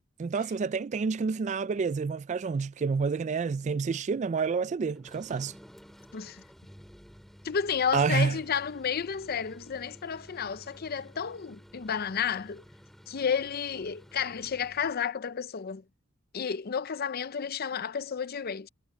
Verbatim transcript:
Então, assim, você até entende que no final, beleza, eles vão ficar juntos. Porque é uma coisa que, né, sempre insistiu, né? Uma hora ela vai ceder, de cansaço. Tipo assim, ela Ah, cede já no meio da série, não precisa nem esperar o final. Só que ele é tão embananado que ele, cara, ele chega a casar com outra pessoa. E no casamento ele chama a pessoa de Rachel.